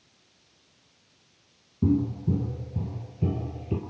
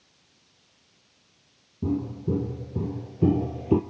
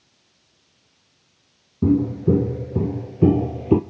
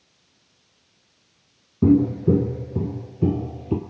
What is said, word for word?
(no speech)